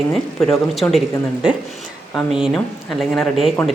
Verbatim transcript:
പുരോഗമിച്ചുകൊണ്ടിരിക്കുന്നുണ്ട്. ആ മീനും അല്ലെങ്കിൽ ഇങ്ങനെ റെഡി ആയിക്കൊണ്ടിരിക്കും.